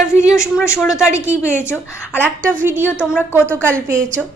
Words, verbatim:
Video তোমরা ষোলো তারিখই পেয়েছো, আর একটা ভিডিও তোমরা কতকাল পেয়েছো।